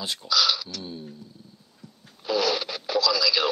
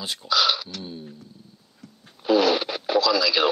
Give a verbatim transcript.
マジか。うん。うん、わかんないけど。